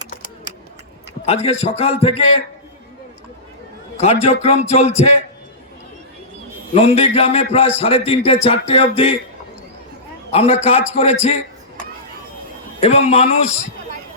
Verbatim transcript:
আজকে সকাল থেকে কার্যক্রম চলছে। নন্দীগ্রামে প্রায় সাড়ে তিনটে চারটে অবধি আমরা কাজ করেছি এবং মানুষ